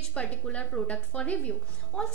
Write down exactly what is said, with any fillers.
particular product for review. Also